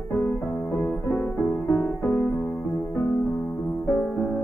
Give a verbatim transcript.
(no speech)